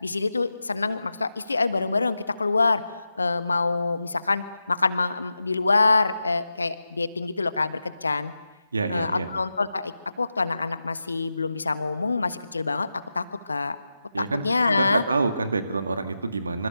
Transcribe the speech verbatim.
di sini tuh seneng maksudnya istri ayo bareng-bareng kita keluar, eee, mau misalkan makan ma di luar, eee, kayak dating gitu loh Kak, berkencan, Iya iya eee, atau iya. nonton Kak, ik aku waktu anak-anak masih belum bisa ngomong, masih kecil banget, aku takut Kak, aku Ya kan takutnya kita nggak tahu kan background orang itu gimana